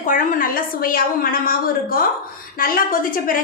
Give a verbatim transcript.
குழம்பு நல்லா சுவையாகவும் மணமாகவும் இருக்கும். நல்லா கொதித்த பிறகு